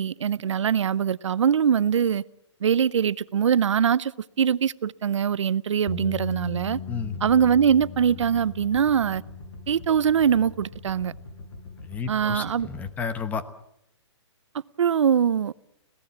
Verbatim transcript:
எனக்கு நல்லா ஞாபகம் இருக்கு. அவங்களும் வந்து வேலை தேடிட்டு இருக்கும்போது, நானாச்சும் ஃபிஃப்டி ருப்பீஸ் குடுத்தேங்க ஒரு என்ட்ரி அப்படிங்கிறதுனால. ம். அவங்க வந்து என்ன பண்ணிட்டாங்க அப்படின்னா, த்ரீ தௌசண்ட் என்னமோ குடுத்துட்டாங்க. ஆ அப் எட்டாயிரம் ரூபா. அப்புறம்